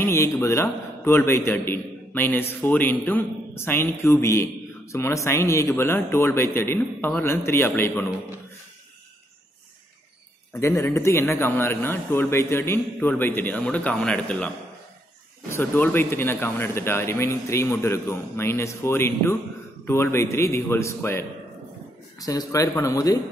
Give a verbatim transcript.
a க்கு பதிலா twelve by thirteen minus four into sin cube a. So முதல்ல sin a க்கு பதிலா twelve by thirteen பவர்ல இருந்து three அப்ளை பண்ணுவோம். then ரெண்டுத்துக்கு என்ன காமனா இருக்குன்னா twelve by thirteen twelve by thirteen அது மட்டும் காமனா எடுத்துடலாம். so twelve by thirteen காமனா எடுத்துட்டா ரிமைனிங் three மட்டும் இருக்கும் minus four into twelve by three the whole square. so square பண்ணும்போது